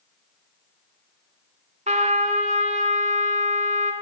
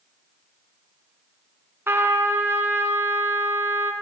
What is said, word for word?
(no speech)